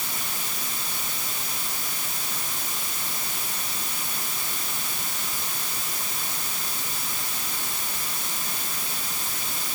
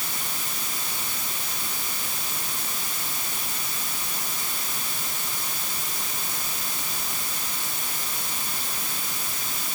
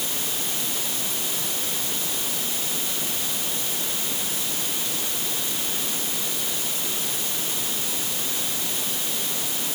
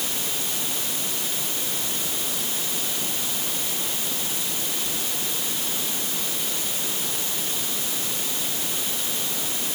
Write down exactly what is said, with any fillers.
(no speech)